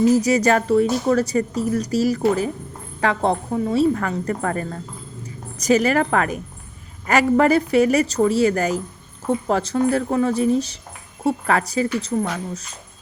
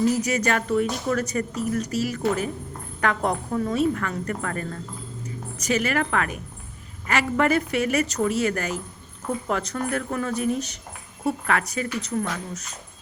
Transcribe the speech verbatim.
নিজে যা তৈরি করেছে তিল তিল করে, তা কখনোই ভাঙতে পারে না। ছেলেরা পারে, একবারে ফেলে ছড়িয়ে দেয়। খুব পছন্দের কোনো জিনিস, খুব কাছের কিছু মানুষ,